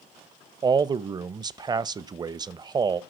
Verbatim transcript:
All the rooms, passageways, and hall